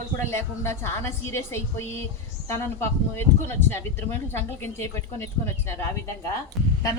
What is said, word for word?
కూడా లేకుండా చాలా సీరియస్ అయిపోయి తనను పాపం ఎత్తుకొని వచ్చినారు. ఇద్దరు మనుషులు సంకలకి చేయి పెట్టుకొని ఎత్తుకొని వచ్చినారు. ఆ విధంగా తన